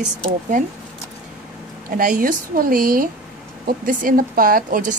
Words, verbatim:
is open, and I usually put this in a pot or just